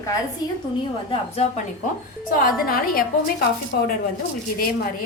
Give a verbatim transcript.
அரிசியும் துணியும் வந்து அப்சர்வ் பண்ணிக்கும். ஸோ அதனால எப்போவுமே காஃபி பவுடர் வந்து உங்களுக்கு இதே மாதிரியே